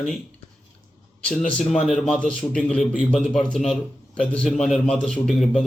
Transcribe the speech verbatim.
కానీ చిన్న సినిమా నిర్మాత షూటింగ్లు ఇబ్బంది పడుతున్నారు, పెద్ద సినిమా నిర్మాత షూటింగ్లు ఇబ్బంది